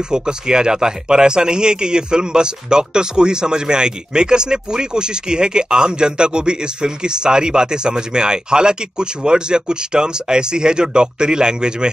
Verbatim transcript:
Focus किया जाता है। पर ऐसा नहीं है कि ये फिल्म बस डॉक्टर्स को ही समझ में आएगी। मेकर्स ने पूरी कोशिश की है कि आम जनता को भी इस फिल्म की सारी बातें समझ में आए। हालांकि कुछ वर्ड्स या कुछ टर्म्स ऐसी है जो डॉक्टरी लैंग्वेज में